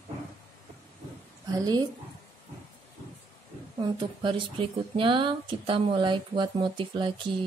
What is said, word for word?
balik. Untuk baris berikutnya kita mulai buat motif lagi.